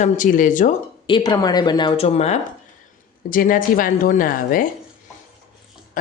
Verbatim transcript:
ચમચી લેજો, એ પ્રમાણે બનાવજો માપ, જેનાથી વાંધો ના આવે।